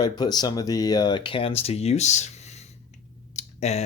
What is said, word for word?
I put some of the uh, cans to use.